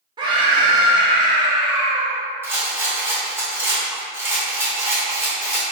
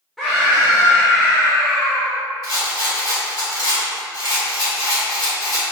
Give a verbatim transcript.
(no speech)